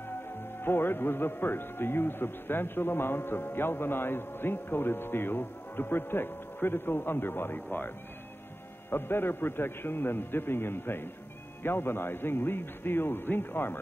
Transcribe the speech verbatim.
Ford was the first to use substantial amounts of galvanized zinc-coated steel to protect critical underbody parts. A better protection than dipping in paint, galvanizing leaves steel zinc armor